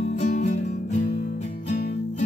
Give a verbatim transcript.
(no speech)